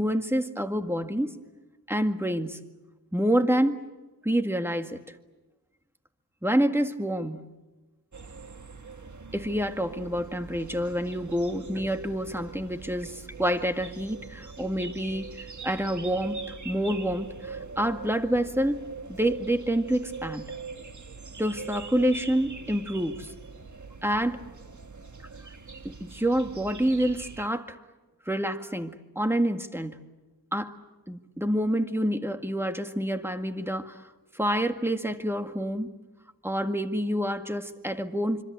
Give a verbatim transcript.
influences our bodies and brains more than we realize it. When it is warm, if we are talking about temperature, when you go near to something which is quite at a heat or maybe at a warmth, more warmth, our blood vessel, they, they tend to expand, the circulation improves, and your body will start relaxing on an instant. uh, the moment you ne- uh, you are just nearby, maybe the fireplace at your home, or maybe you are just at a bone